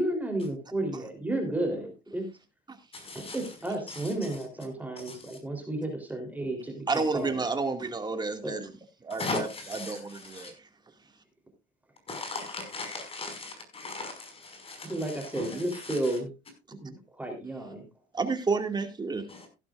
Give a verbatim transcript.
you're not even forty yet. You're good. It's it's us women that sometimes, like, once we hit a certain age, it I don't want to be no. I don't want to be no old ass daddy. I, I I don't want to do that. Like I said, you're still quite young. I'll be forty next year.